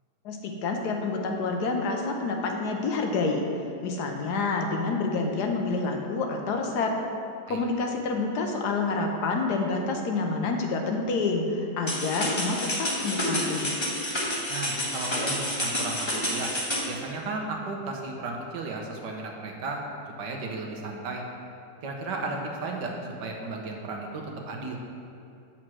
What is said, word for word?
Pastikan setiap anggota keluarga merasa pendapatnya dihargai. Misalnya dengan bergantian memilih lagu atau resep. Baik. Komunikasi terbuka soal harapan dan batas kenyamanan juga penting agar semua tetap menikmati. Nah, kalau ada nih yang kurang antusias, biasanya kan aku kasih peran kecil ya sesuai minat mereka supaya jadi lebih santai. Kira-kira ada tips lain nggak supaya pembagian peran itu tetap adil?